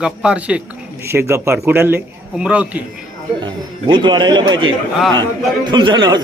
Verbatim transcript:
Gaffar Shaikh Shaikh Gaffar कुडाले Amravati booth वाढायला पाहिजे. तुमचं नाव